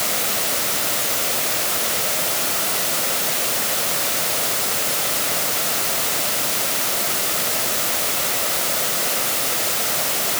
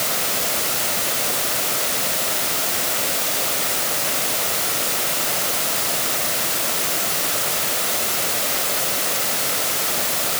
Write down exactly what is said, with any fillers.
(no speech)